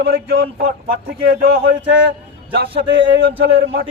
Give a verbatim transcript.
একজন প্রার্থীকে দেওয়া হয়েছে যার সাথে এই অঞ্চলের মাটি